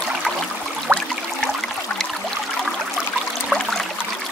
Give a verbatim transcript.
(no speech)